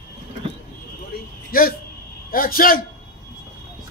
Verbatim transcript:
Yes, action!